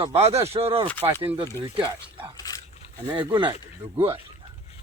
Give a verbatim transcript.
বাদেশ্বৰৰ পাকিন্দ দুইটা আসলা মানে এগুনাই দুগু আসলা